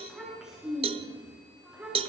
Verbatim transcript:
Pumpkin. Pumpkin.